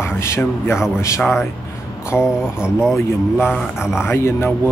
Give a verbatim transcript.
Hashem Yahweh Shai, Call Halal Yamla Alahayya Nawa.